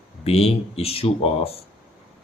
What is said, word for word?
being issue of